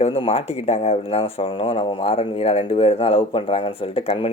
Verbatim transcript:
வந்து மாட்டிக்கிட்டாங்க அப்படின்னு தாங்க சொல்லணும். நம்ம மாறன் வீரா ரெண்டு பேர் தான் லவ் பண்ணுறாங்கன்னு சொல்லிட்டு கண்மணி